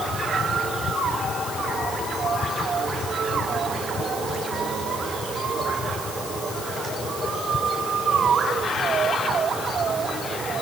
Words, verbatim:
(no speech)